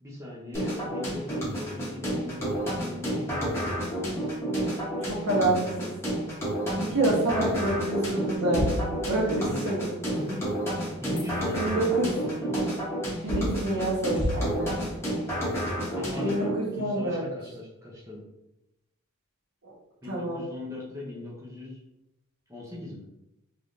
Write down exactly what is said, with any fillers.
Bir saniye. Çok alakasız. Bir kere sana bırakıyorsun da öpüyorsun. Bir dünya savaşı. Arkadaşlar karıştırdım. Tamam. bin dokuz yüz on dört ve bin dokuz yüz on sekiz mi?